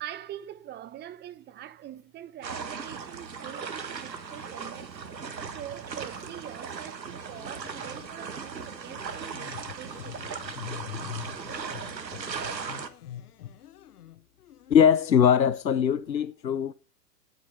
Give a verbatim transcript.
I think the problem is that instant gratification shapes digital habits. So, forcing yourself to pause even for a few seconds can make a big difference. Yes, you are absolutely true.